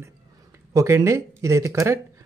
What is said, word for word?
Okay అండి, ఇదైతే correct.